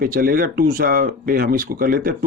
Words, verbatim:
पे चलेगा, टू पे हम इसको कर लेते हैं